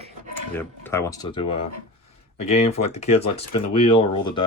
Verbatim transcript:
Yeah, Ty wants to do a, a game for like the kids, like to spin the wheel or roll the dice.